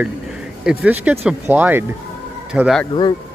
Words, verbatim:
If this gets applied to that group,